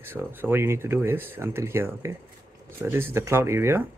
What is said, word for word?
So, so what you need to do is until here, okay? So this is the cloud area.